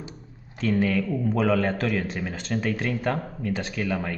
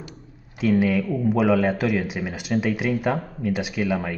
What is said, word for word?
tiene un vuelo aleatorio entre menos treinta y treinta, mientras que la mariposa